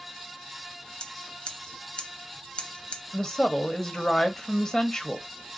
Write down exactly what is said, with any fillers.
The subtle is derived from the sensual.